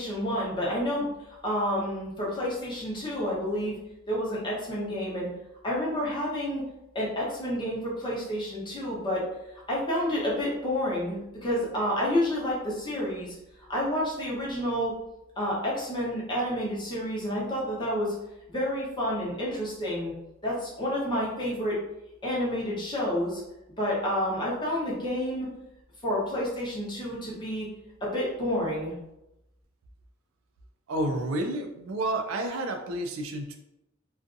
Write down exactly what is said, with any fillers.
one, but I know um, for PlayStation two, I believe there was an X-Men game, and I remember having an X-Men game for PlayStation two, but I found it a bit boring because uh, I usually like the series. I watched the original uh, X-Men animated series, and I thought that that was very fun and interesting. That's one of my favorite animated shows, but um, I found the game for PlayStation two to be a bit boring. Oh, really? Well, I had a PlayStation